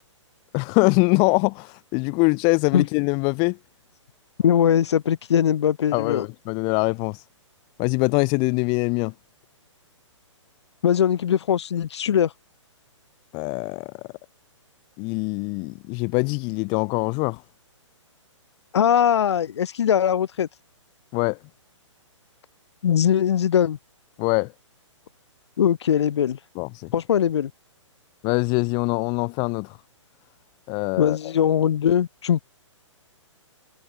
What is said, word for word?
Non. Et du coup, le chat, il s'appelle Kylian Mbappé? Ouais, il s'appelle Kylian Mbappé, Ah le ouais, gars. ouais, tu m'as donné la réponse. Vas-y, bah attends, essaie de deviner le mien. Vas-y, en équipe de France, il est titulaire. Euh, il... J'ai pas dit qu'il était encore un joueur. Ah, est-ce qu'il est à la retraite? Ouais, Zinedine Zidane. ouais. Ok, elle est belle. Bon, c'est... Franchement, elle est belle. Vas-y, vas-y, on en, on en fait un autre. Euh, Vas-y, en route deux. Tu... m-